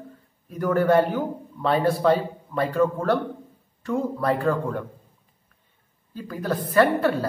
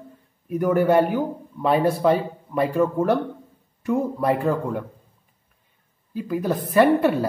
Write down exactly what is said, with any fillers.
ഇതോടെ value minus five micro coulomb to micro coulomb. இப்போ இதில் சென்டரில்